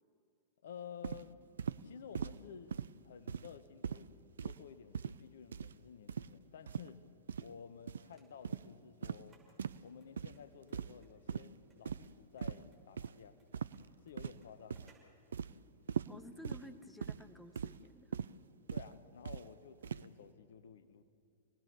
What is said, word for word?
呃，其实我们是很热心多多做一点绿巨人粉丝年轻人，但是我们看到的就是说，我们年轻人在做事的时候，有些老屁股在打麻将，是有点夸张的。我、哦、是真的会直接在办公室演的。对啊，然后我就。